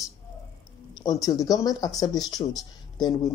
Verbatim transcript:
Until the government accepts this truth, then we